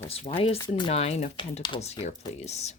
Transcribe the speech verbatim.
Pentacles. Why is the Nine of Pentacles here, please?